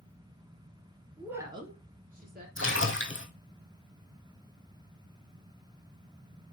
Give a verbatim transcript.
Well, she said.